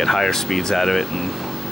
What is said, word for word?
get higher speeds out of it and